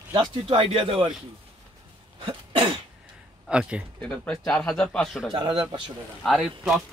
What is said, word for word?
Just একটু idea দাও আর কি। ওকে, এটা প্রায় চার হাজার পাঁচশো টাকা। চার হাজার পাঁচশো টাকা। আর এই টপ